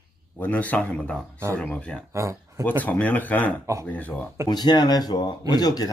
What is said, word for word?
我能上什么当，受什么骗？嗯，我聪明的很。我跟你说，目前来说，我就给他。